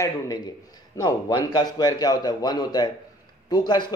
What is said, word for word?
ढूंढेंगे ना। वन का स्क्वायर क्या होता है, वन होता है। टू का